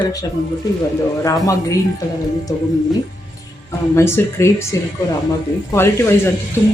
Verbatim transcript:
Collection ಬಂದ್ಬಿಟ್ಟು ಈ ಒಂದು ರಾಮ ಗ್ರೀನ್ ಕಲರಲ್ಲಿ ತೊಗೊಂಡಿದ್ದೀನಿ. Mysuru crepe silk Rama green. Quality wise ಅಂತೂ ತುಂಬ